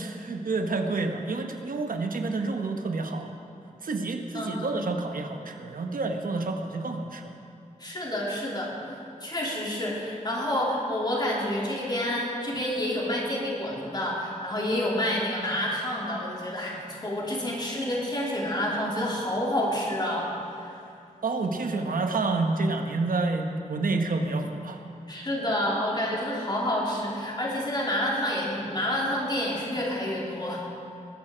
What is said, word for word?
有点太贵了，因为因为我感觉这边的肉都特别好，自己自己做的烧烤也好吃，然后店里做的烧烤就更好吃。是的，是的，确实是。然后我我感觉这边这边也有卖煎饼果子的，然后也有卖那个麻辣烫的，我觉得还不错。我之前吃那个天水麻辣烫，我觉得好好吃啊。哦，天水麻辣烫这两年在国内特别火。是的，我感觉真的好好吃，而且现在麻辣烫也麻辣烫店也是越开越多。